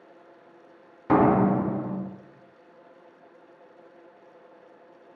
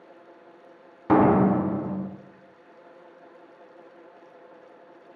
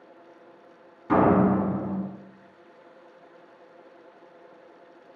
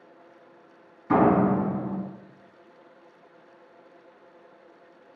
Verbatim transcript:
(no speech)